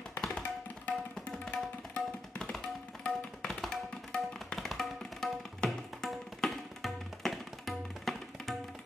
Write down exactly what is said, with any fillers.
(no speech)